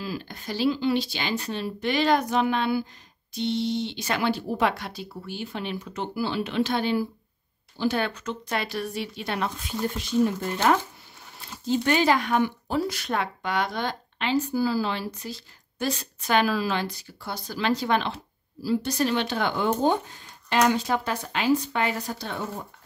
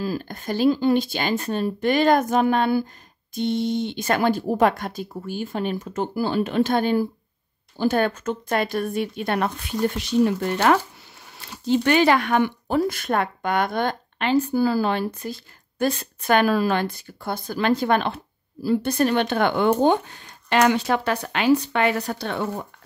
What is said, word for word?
verlinken nicht die einzelnen Bilder, sondern die, ich sag mal, die Oberkategorie von den Produkten. Und unter, den, unter der Produktseite seht ihr dann noch viele verschiedene Bilder. Die Bilder haben unschlagbare eins neunundneunzig bis zwei neunundneunzig gekostet. Manche waren auch ein bisschen über drei Euro. Ähm, ich glaube, da ist eins bei, das hat drei Euro